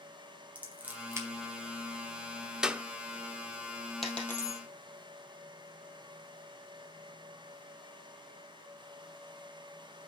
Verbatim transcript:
(no speech)